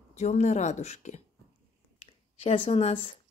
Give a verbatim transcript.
темной радужки. Сейчас у нас